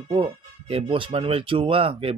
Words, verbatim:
po kay Boss Manuel Chua, kay